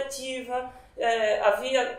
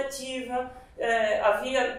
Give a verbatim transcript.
Uh, havia